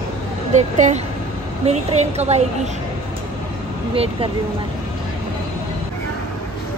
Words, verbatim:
देखते हैं मेरी ट्रेन कब आएगी, वेट कर रही हूँ मैं।